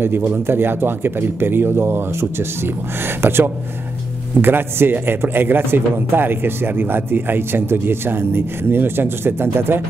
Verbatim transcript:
di volontariato anche per il periodo successivo. Perciò grazie, è, è grazie ai volontari che si è arrivati ai centodieci anni. Nel millenovecentosettantatré